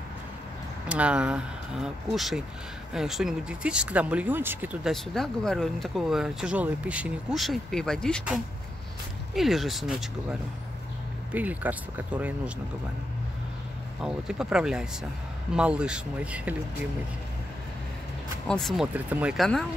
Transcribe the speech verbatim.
а, а, кушай что-нибудь диетическое, там бульончики туда-сюда, говорю, не такого тяжелой пищи не кушай, пей водичку и лежи, сыночек, говорю, пей лекарства, которые нужно, говорю, а вот, и поправляйся, малыш мой любимый. Он смотрит мой канал.